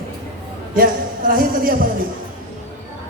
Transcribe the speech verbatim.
Ya, terakhir tadi apa tadi?